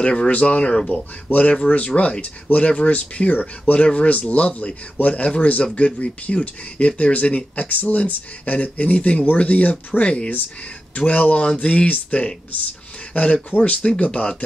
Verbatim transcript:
whatever is honorable, whatever is right, whatever is pure, whatever is lovely, whatever is of good repute, if there is any excellence and if anything worthy of praise, dwell on these things. And of course, think about that.